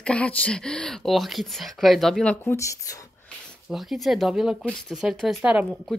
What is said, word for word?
Skače Lokica koja je dobila kućicu. Lokica je dobila kućicu, sad to je stara kućica